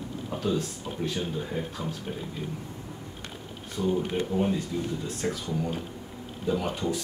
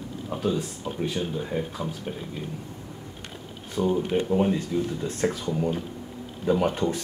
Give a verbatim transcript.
after the operation the hair comes back again. So that one is due to the sex hormone dermatose.